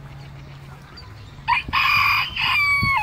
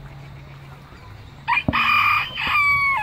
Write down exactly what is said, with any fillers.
(no speech)